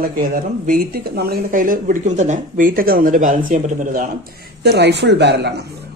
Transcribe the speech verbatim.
കാരണം വെയിറ്റ് നമ്മളിങ്ങനെ കയ്യിൽ പിടിക്കുമ്പോൾ തന്നെ വെയിറ്റ് ഒക്കെ നന്നായിട്ട് ബാലൻസ് ചെയ്യാൻ പറ്റുന്ന ഒരു ഇതാണ്. ഇത് റൈഫിൾ ബാരലാണ്.